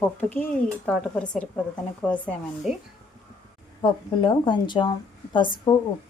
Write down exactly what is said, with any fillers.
పప్పుకి తోటకూర సరిపోతుందని కోసామండి. పప్పులో కొంచెం పసుపు, ఉప్పు